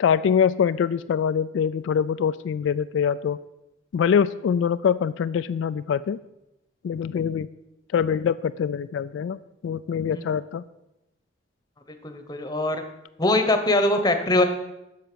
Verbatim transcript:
Starting में उसको introduce करवा देते कि थोड़े बहुत और सीन दे देते, या तो भले उस उन दोनों का कन्फ्रंटेशन ना दिखाते लेकिन फिर भी थोड़ा बिल्डअप करते मेरे ख्याल से, है ना, वो उसमें भी अच्छा लगता। हाँ, बिल्कुल बिल्कुल। और वो एक आपको याद होगा फैक्ट्री